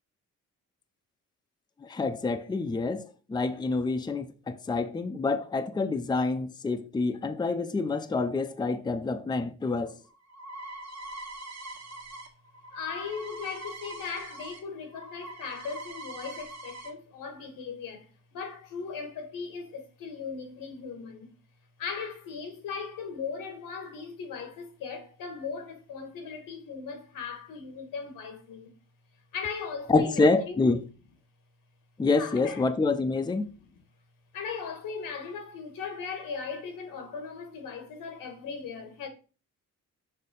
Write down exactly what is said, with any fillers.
Exactly, yes. Like innovation is exciting, but ethical design, safety, and privacy must always guide development to us. I would like to say that they could recognize patterns in voice expressions or behavior, but true empathy is still uniquely human. And it seems like the more advanced these devices get, the more responsibility humans have to use them wisely. And I also imagine, Exactly. Yes, yeah, and yes. What was amazing? And I also imagine a future where A I driven autonomous devices are everywhere,